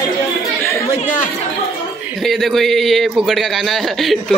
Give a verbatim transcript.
ये देखो ये ये फुकट का खाना